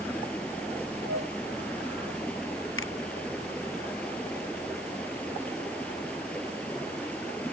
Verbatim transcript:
(no speech)